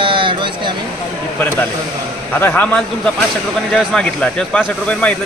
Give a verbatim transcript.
रोज इथपर्यंत आले. आता हा माल तुमचा पाचशे रुपयांनी ज्यावेळेस मागितला त्यावेळेस पाचशे रुपयांनी मागितला